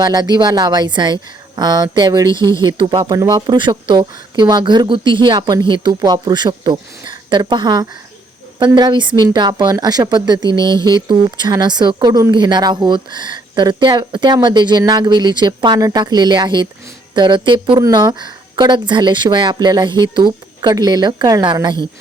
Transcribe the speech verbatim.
मला दिवा लावायचा आहे त्यावेळीही हे तूप आपण वापरू शकतो किंवा घरगुतीही आपण हे तूप वापरू शकतो। तर पहा पंधरा वीस मिनिटं आपण अशा पद्धतीने हे तूप छान असं कडून घेणार आहोत। तर त्या त्यामध्ये जे नागवेलीचे पानं टाकलेले आहेत तर ते पूर्ण कडक झाल्याशिवाय आपल्याला हे तूप कडलेलं कळणार नाही।